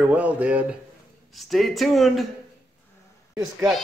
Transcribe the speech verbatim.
Very well, Dad. Stay tuned. Just got